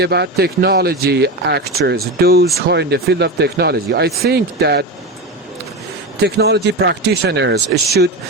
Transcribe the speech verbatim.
about technology actors, those who are in the field of technology. I think that technology practitioners should